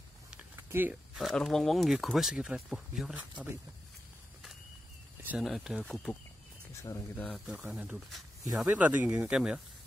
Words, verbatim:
Ki roh wong-wong nggih gowes iki Fred. Oh, iya Fred, tapi di sana ada gubuk. Oke, sekarang kita ke kanan dulu. Ya, tapi berarti nggih ngecamp ya.